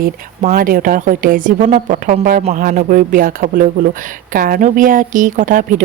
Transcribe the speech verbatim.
মা দেউতাৰ সৈতে জীৱনত প্ৰথমবাৰ মহানগৰীত বিয়া খাবলৈ গ'লোঁ। কাৰণো বিয়া, কি কথা ভিডিঅ'